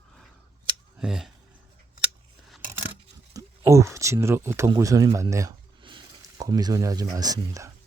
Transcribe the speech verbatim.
예. 어우, 지느러 동굴손이 많네요. 거미손이 아주 많습니다.